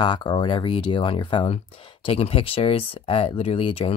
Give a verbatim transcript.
or whatever you do on your phone, taking pictures at literally a drain